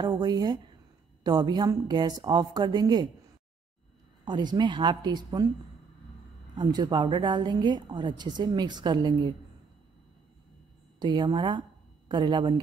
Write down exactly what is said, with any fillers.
हो गई है। तो अभी हम गैस ऑफ कर देंगे और इसमें हाफ टी स्पून अमचूर पाउडर डाल देंगे और अच्छे से मिक्स कर लेंगे। तो ये हमारा करेला बन